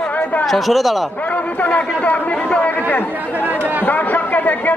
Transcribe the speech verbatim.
সরে দাঁড়া। দর্শককে দেখিয়ে